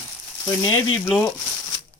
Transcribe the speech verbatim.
ஒரு navy blue,